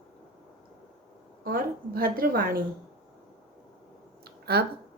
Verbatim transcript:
और भद्रवाणी। अब